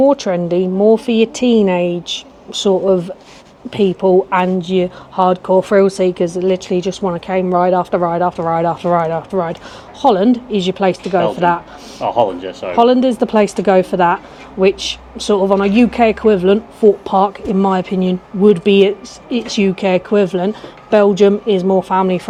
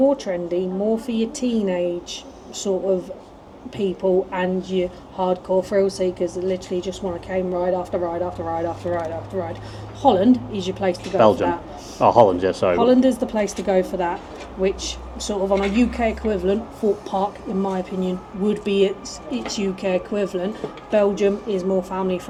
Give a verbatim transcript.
more trendy, more for your teenage sort of people and your hardcore thrill seekers that literally just want to came ride after ride after ride after ride after ride. Holland is your place to go Belgium. for that. Oh, Holland, yeah, sorry. Holland is the place to go for that, which sort of on a U K equivalent, Thorpe Park, in my opinion, would be its its U K equivalent. Belgium is more family friendly.